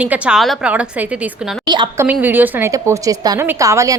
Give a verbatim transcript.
ఇంకా చాలా ప్రోడక్ట్స్ అయితే తీసుకున్నాను. ఈ అప్కమింగ్ వీడియోస్లో అయితే పోస్ట్ చేస్తాను. మీకు కావాలి